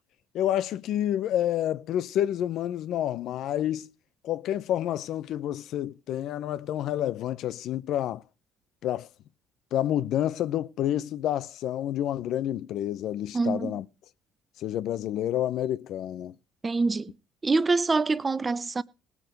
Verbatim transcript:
Eu acho que é, para os seres humanos normais, qualquer informação que você tenha não é tão relevante assim para para para a mudança do preço da ação de uma grande empresa listada Uhum, na, seja brasileira ou americana. entendi. E o pessoal que compra ação?